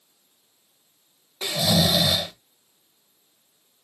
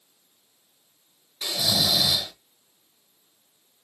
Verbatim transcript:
(no speech)